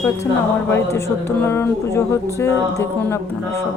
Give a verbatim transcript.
পাচ্ছেন আমার বাড়িতে সত্যনারায়ণ পুজো হচ্ছে, দেখুন আপনারা সব।